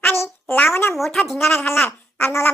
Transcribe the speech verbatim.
आणि लावण्या मोठा धिंगाणा घालणार अर्णवला